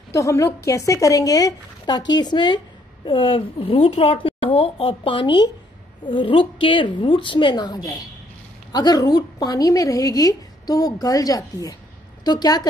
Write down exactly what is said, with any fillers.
तो हम लोग कैसे करेंगे ताकि इसमें रूट रॉट ना हो और पानी रुक के रूट्स में ना आ जाए। अगर रूट पानी में रहेगी तो वो गल जाती है। तो क्या